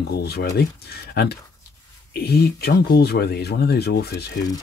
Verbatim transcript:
Galsworthy, and he John Galsworthy is one of those authors who